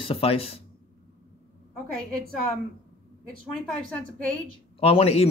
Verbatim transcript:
suffice? Okay, it's um, it's twenty-five cents a page. Oh, I want to email.